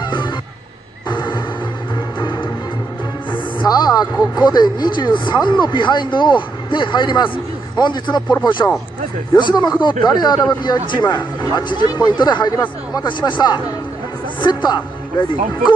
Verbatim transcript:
さあここでにじゅうさんのビハインドで入ります。本日のポルポジション吉田誠ダリア・アラビアチームはちじゅうポイントで入ります。お待たせしました。セッターレディーゴー。